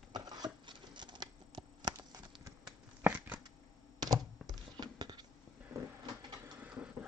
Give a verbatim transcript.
(no speech)